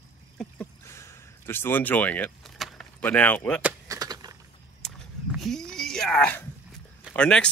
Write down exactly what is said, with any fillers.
They're still enjoying it. But now, well, yeah, our next